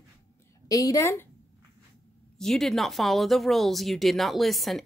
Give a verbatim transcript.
Eden, you did not follow the rules. You did not listen.